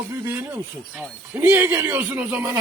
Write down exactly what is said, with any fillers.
Beğeniyor musun? Hayır. Niye geliyorsun o zaman?